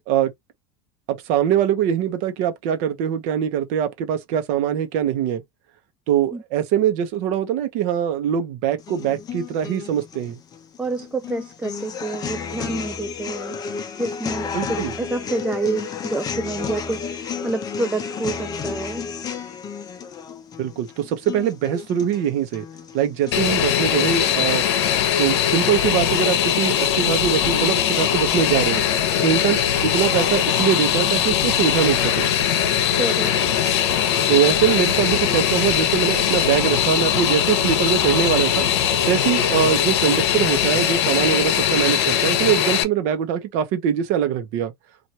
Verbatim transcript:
अ, अब सामने वाले को यही नहीं पता कि आप क्या करते हो, क्या नहीं करते, आपके पास क्या सामान है, क्या नहीं है। तो ऐसे में जैसे थोड़ा होता है ना कि हाँ, लोग बैग को बैग की तरह ही समझते हैं। और उसको प्रेस कर देते हैं, वो ध्यान नहीं देते हैं कि इसमें कुछ एग्ज़ैक्टली। ऐसा फ्रेजाइल डॉक्यूमेंट या कुछ मतलब प्रोडक्ट हो सकता है। बिल्कुल, तो सबसे पहले बहस शुरू हुई यहीं से। लाइक जैसे ही हम बस में चढ़े अ, तो सिंपल सी बात है, अगर आप किसी अच्छी खासी वकील मतलब अच्छी खासी बस में जा रहे हो, तो इंसान इतना पैसा इसलिए देता है ताकि उसको सुविधा मिल सके। करेक्ट। तो ऐसे में मेरे साथ भी कुछ ऐसा हुआ, जैसे मैंने अपना बैग रखा, मैं अपनी जैसे ही स्लीपर में चढ़ने वाला था, वैसे ही अ, जो कंडक्टर होता है, जो सामान वगैरह सबका मैनेज करता है, उसने एकदम से मेरा बैग उठा के काफ़ी तेज़ी से अलग रख दिया।